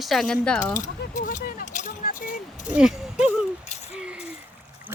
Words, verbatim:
Siya, ganda oh. Okay, kuha tayo ng ulong natin.